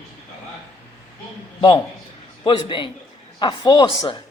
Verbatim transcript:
Bom, pois bem, a força